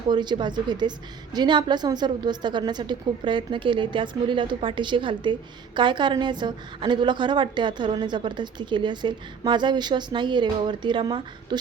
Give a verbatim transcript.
पोरीची बाजू घेतेस, जिने आपला संसार उद्ध्वस्त करण्यासाठी खूप प्रयत्न केले त्याच मुलीला तू पाठीशी घालते. काय कारण याचं? आणि तुला खरं वाटते अथर्वने जबरदस्ती केली असेल? माझा विश्वास नाही आहे रेवावरती. रमा, तू